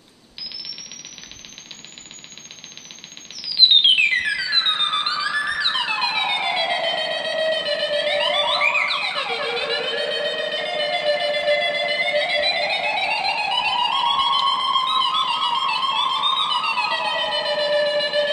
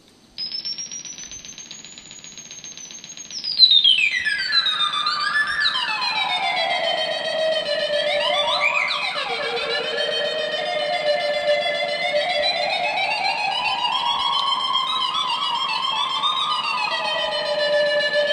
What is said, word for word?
(no speech)